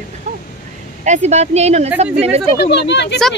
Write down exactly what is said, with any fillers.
ऐसी बात नहीं है, इन्होंने सब